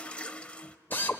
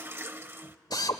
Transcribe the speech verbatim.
(no speech)